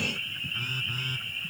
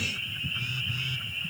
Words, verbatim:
(no speech)